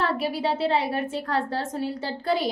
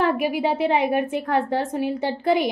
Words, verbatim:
भाग्यविधाते रायगडचे खासदार सुनील तटकरे